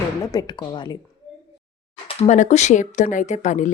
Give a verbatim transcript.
ఫ్లేమ్లో పెట్టుకోవాలి. మనకు షేప్తోనైతే పని